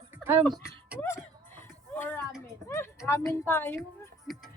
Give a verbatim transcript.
Um, or ramen. Ramen tayo.